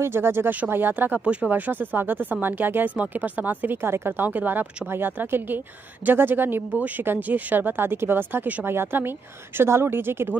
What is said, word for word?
जगह जगह शोभा यात्रा का पुष्प वर्षा से स्वागत सम्मान किया गया। इस मौके पर समाजसेवी कार्यकर्ताओं के द्वारा शोभा यात्रा के लिए जगह जगह नींबू, शिकंजी, शरबत आदि की व्यवस्था की शोभा यात्रा में श्रद्धालु डीजे की धुन